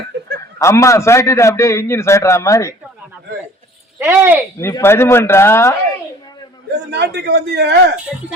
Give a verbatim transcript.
அம்மா ஃபேக்டரி அப்படியே இன்ஜின் ஃபேக்டரா மாதிரி நீ பதிமூன்றா நாட்டுக்கு வந்து